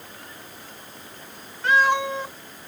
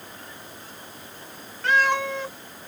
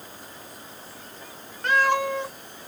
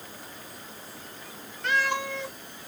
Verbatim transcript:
(no speech)